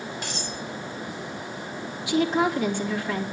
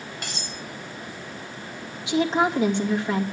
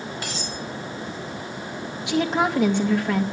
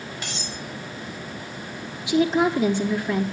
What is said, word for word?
She had confidence in her friend.